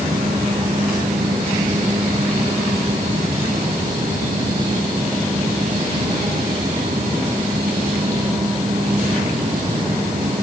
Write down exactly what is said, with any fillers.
(no speech)